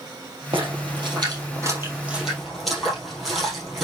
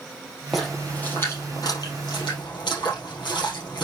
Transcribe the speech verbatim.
(no speech)